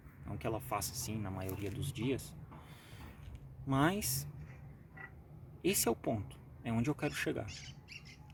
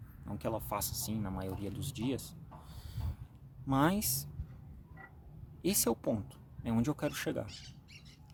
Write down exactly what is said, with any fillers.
não que ela faça assim na maioria dos dias, mas esse é o ponto, é onde eu quero chegar.